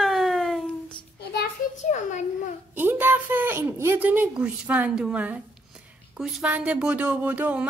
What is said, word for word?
یه دفعه چی اومد ما؟ این دفعه این یه دونه گوسفند اومد. گوسفند بدو بدو اومد.